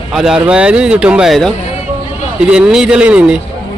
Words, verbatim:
అది అరవై ఐదు ఇది తొంభై ఐదు ఇది ఎన్ని తెలియనింది